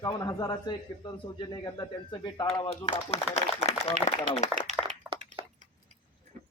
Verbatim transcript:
एकावन्न हजाराचं एक कीर्तन सौजन्य घेतलं, त्यांचं बी टाळा वाजून आपण सर्व स्वागत करावं.